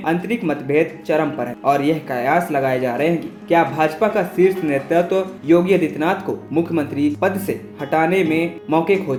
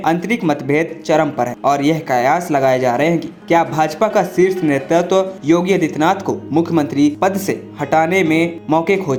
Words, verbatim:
आंतरिक मतभेद चरम पर है और यह कयास लगाए जा रहे हैं कि क्या भाजपा का शीर्ष नेतृत्व योगी आदित्यनाथ को मुख्यमंत्री पद से हटाने में मौके खोज